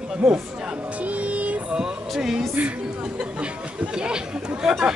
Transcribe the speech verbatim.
Move. Cheese. Cheese. Yeah.